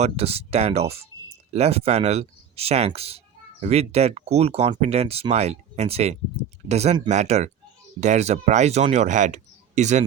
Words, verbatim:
the standoff. Left panel, Shanks, with that cool confident smile and say, "Doesn't matter, there's a prize on your head, isn't